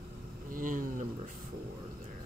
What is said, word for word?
And number four there.